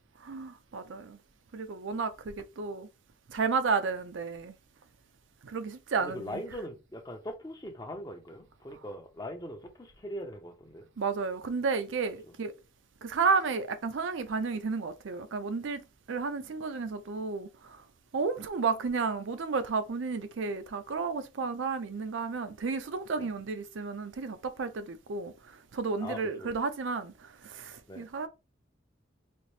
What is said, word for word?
맞아요. 그리고 워낙 그게 또 잘 맞아야 되는데 그러기 쉽지 않은데. 라인전은 약간 서폿이 다 하는 거 아닐까요? 보니까 라인전은 서폿이 캐리해야 되는 것 같던데. 맞아요. 근데 이게, 이게 그 사람의 약간 성향이 반영이 되는 것 같아요. 약간 원딜을 하는 친구 중에서도 엄청 막 그냥 모든 걸 다 본인이 이렇게 다 끌어가고 싶어하는 사람이 있는가 하면 되게 수동적인 원딜이 있으면은 되게 답답할 때도 있고. 저도 원딜을 아, 그래도 하지만 네. 이게 사람